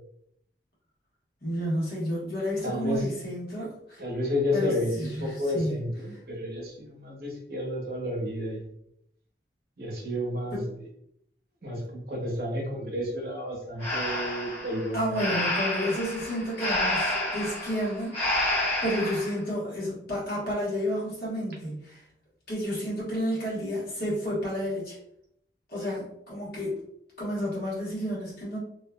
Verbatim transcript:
Yo no sé, yo, yo la he visto Tal como de vez, centro, tal vez ella se pero ve sí, un poco de sí. centro, pero ella ha sido más de izquierda toda la vida y, y ha sido más, de- más como cuando estaba en el Congreso era bastante Ah, peleona bueno, en el y Congreso sí siento que era más de izquierda, pero yo siento, eso, pa- ah, para allá iba justamente, que yo siento que en la alcaldía se fue para la derecha. O sea, como que comenzó a tomar decisiones en